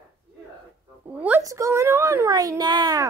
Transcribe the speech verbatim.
What's going on right now?